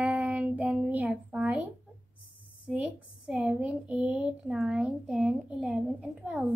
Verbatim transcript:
And then we have five, six, seven, eight, nine, ten, eleven and twelve.